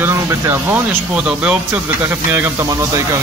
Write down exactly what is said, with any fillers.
יש לנו בתיאבון, יש פה עוד הרבה אופציות ותכף נראה גם את המנות העיקריות.